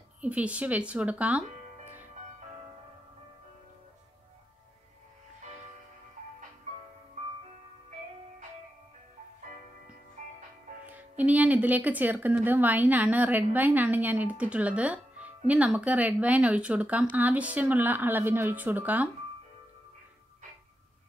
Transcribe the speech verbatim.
ഈ ഫിഷ് വെച്ച് കൊടുക്കാം. ഇനി ഞാൻ ഇതിലേക്ക് ചേർക്കുന്നത് വൈനാണ്. റെഡ് വൈനാണ് ഞാൻ എടുത്തിട്ടുള്ളത്. ഇനി നമുക്ക് റെഡ് വൈൻ ഒഴിച്ചു കൊടുക്കാം. ആവശ്യമുള്ള അളവിന് ഒഴിച്ചു കൊടുക്കാം.